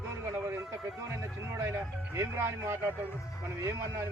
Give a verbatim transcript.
పెద్దోని కనబడి ఎంత పెద్దోనైనా చిన్నోడైనా ఏం రా అని మాట్లాడతాడు, మనం ఏమన్నా